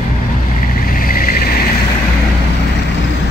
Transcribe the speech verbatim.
(no speech)